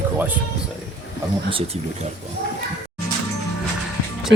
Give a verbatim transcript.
Décoration, c'est vraiment initiative locale, quoi.